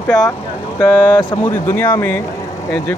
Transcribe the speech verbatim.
पिया त समूरी दुनिया में